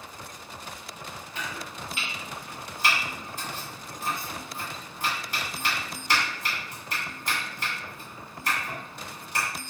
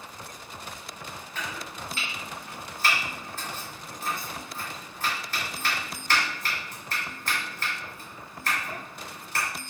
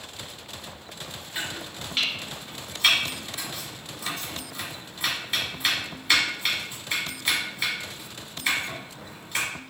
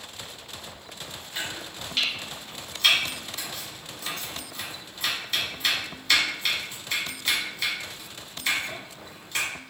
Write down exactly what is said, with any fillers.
(no speech)